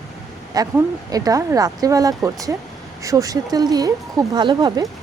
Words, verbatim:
এখন এটা রাত্রেবেলা করছে। সর্ষের তেল দিয়ে খুব ভালোভাবে